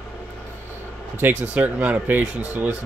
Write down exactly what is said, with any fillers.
It takes a certain amount of patience to listen